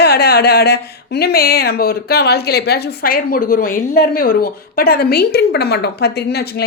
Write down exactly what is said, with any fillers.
அட அட அட இன்னுமே நம்ம ஒருக்கா வாழ்க்கையில் எப்பயாச்சும் ஃபயர் மூடுக்கு வருவோம், எல்லாருமே வருவோம். பட் அதை மெயின்டைன் பண்ண மாட்டோம். பார்த்துக்கிங்கன்னு வச்சுங்களேன்.